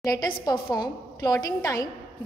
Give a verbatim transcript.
Let us perform clotting time